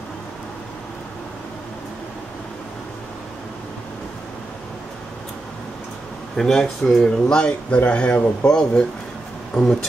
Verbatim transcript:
And actually the light that I have above it, I'm going to